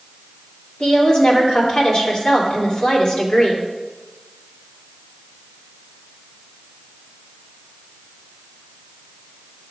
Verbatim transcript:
Theo was never coquettish herself in the slightest degree.